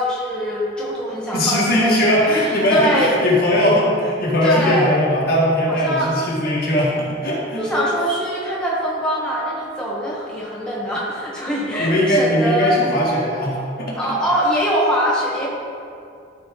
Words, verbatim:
是中途很想骑自行车，你们你朋友你朋友是你朋友吗？大冬天带你去骑自行车，就想说去看看风光嘛，那你走那也很冷的，所以你们应该你们应该去滑雪啊。哦哦，也有滑雪。